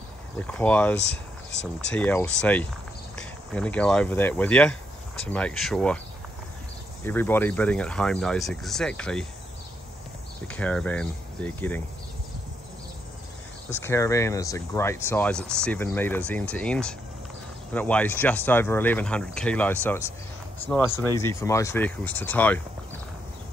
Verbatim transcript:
requires some T L C. I'm going to go over that with you to make sure everybody bidding at home knows exactly the caravan they're getting. This caravan is a great size. It's seven metres end to end, and it weighs just over eleven hundred kilos, so it's, it's nice and easy for most vehicles to tow.